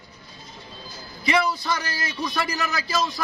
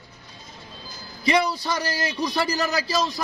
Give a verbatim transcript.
কেউ স্যার এই খুরসা ডিলাররা কেউ